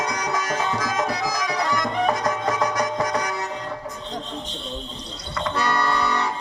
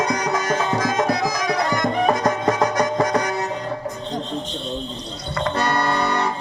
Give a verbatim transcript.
(no speech)